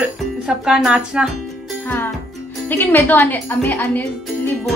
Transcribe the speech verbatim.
सबका नाचना। हाँ लेकिन मैं तो अन्य मैं अन्य